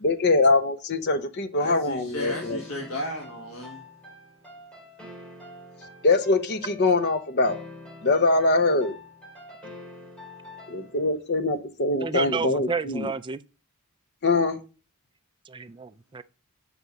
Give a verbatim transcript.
They had almost six hundred people in her room. She shake the iron on, man. That's what Kiki going off about. That's all I heard. Not the same. We got notifications, Auntie. Uh-huh. So you know, okay.